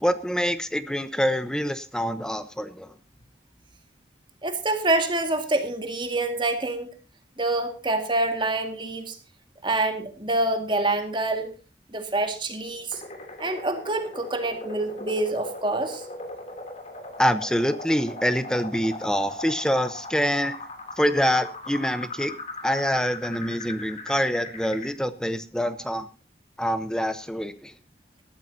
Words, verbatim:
What makes a green curry really stand out for you? It's the freshness of the ingredients, I think. The kaffir lime leaves and the galangal, the fresh chilies, and a good coconut milk base, of course. Absolutely. A little bit of fish sauce can for that umami kick. I had an amazing green curry at the little place downtown um last week.